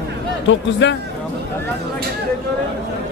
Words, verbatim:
to'qqizda